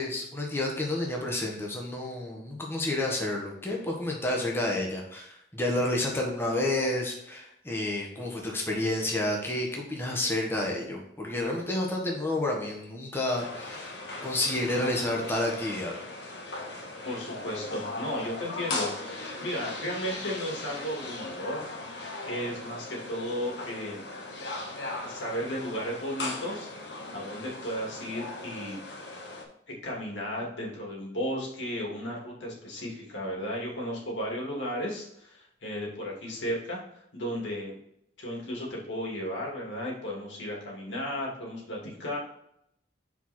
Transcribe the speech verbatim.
Es una actividad que no tenía presente, o sea, no, nunca consideré hacerlo. ¿Qué me puedes comentar acerca de ella? ¿Ya la realizaste alguna vez? Eh, ¿cómo fue tu experiencia? ¿Qué, qué opinas acerca de ello? Porque realmente es bastante nuevo para mí, nunca consideré realizar tal actividad. Por supuesto, no, yo te entiendo. Mira, realmente no es algo abrumador, es más que todo eh, saber de lugares bonitos a donde puedas ir y eh, caminar dentro de un bosque o una ruta específica, ¿verdad? Yo conozco varios lugares eh, de por aquí cerca donde yo incluso te puedo llevar, ¿verdad? Y podemos ir a caminar, podemos platicar